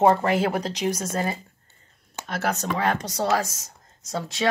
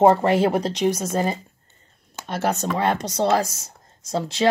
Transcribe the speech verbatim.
pork right here with the juices in it. I got some more applesauce, some jelly.